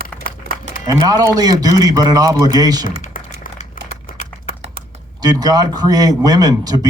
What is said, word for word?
And not only a duty, but an obligation. Did God create women to be